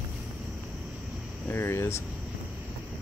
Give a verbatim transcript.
There he is.